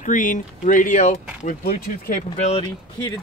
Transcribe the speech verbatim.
screen radio with Bluetooth capability, heated